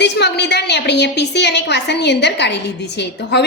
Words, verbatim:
જ મગની દાળને આપણે અહીંયા પીસી અને એક વાસણની અંદર કાઢી લીધી છે. તો હવે